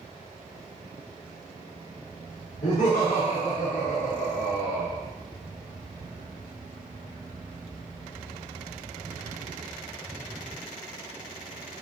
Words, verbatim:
(no speech)